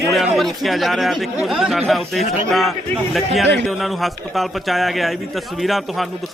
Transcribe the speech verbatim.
ਕੋਲਿਆਂ ਨੂੰ ਰੋਕਿਆ ਜਾ ਰਿਹਾ ਤੇ ਕੁਝ ਦੁਕਾਨਾਂ ਉੱਤੇ ਸੱਟਾਂ ਲੱਗੀਆਂ ਨੇ ਤੇ ਉਹਨਾਂ ਨੂੰ ਹਸਪਤਾਲ ਪਹੁੰਚਾਇਆ ਗਿਆ। ਇਹ ਵੀ ਤਸਵੀਰਾਂ ਤੁਹਾਨੂੰ